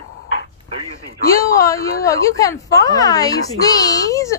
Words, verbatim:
They're using dry you are, you are, you can fly, you sneeze.